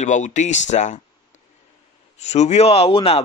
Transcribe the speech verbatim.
el Bautista subió a una